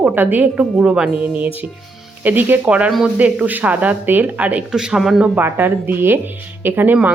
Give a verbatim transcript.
ওটা দিয়ে একটু গুঁড়ো বানিয়ে নিয়েছি। এদিকে কড়ার মধ্যে একটু সাদা তেল আর একটু সামান্য বাটার দিয়ে এখানে